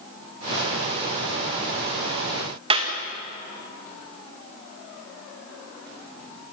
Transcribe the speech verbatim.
(no speech)